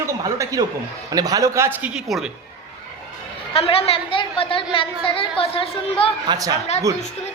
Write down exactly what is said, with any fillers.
এরকম ভালোটা কিরকম, মানে ভালো কাজ কি কি করবে? আমরা ম্যামদের কথা ম্যাম স্যারের কথা শুনবো। আচ্ছা, গুড।